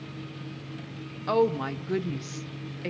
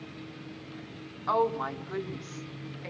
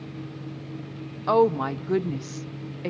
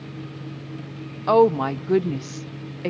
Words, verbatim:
Oh my goodness.